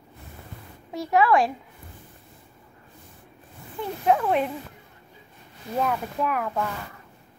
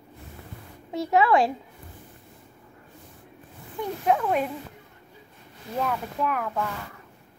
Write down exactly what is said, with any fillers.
Where you going? Where you going? Yabba dabba.